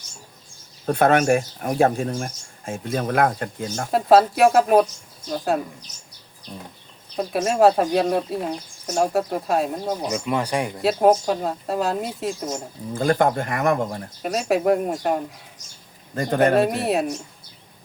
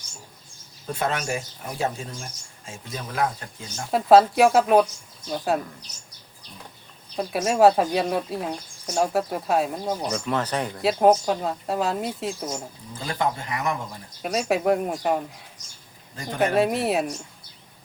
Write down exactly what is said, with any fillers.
เพิ่นฝันว่าจังได๋เอาย้ำทีนึงนะให้เป็นเรื่องเวลาชัดเจนเนาะเพิ่นฝันเกี่ยวกับรถว่าซั่นอืมเพิ่นก็เลยว่าทะเบียนรถอีหยังเพิ่นเอาแต่ตัวท้ายมันมาบอกรถมอไซค์เจ็ดหกเพิ่นว่าแต่ว่ามีสี่ตัวน่ะก็เลยฝากไปหามาบอกว่าน่ะก็เลยไปเบิ่งมื้อเช้านี่ได้ตัวใดเลยมีอัน